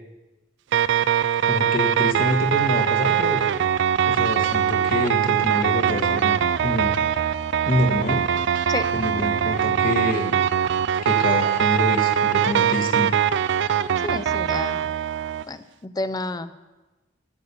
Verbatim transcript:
como que tristemente pues no va a pasar, pero, o sea, siento que el tema de la guerra es algo como normal, Sí, teniendo en cuenta que, que cada fondo es completamente distinto. sí, sí, ya. Bueno, un tema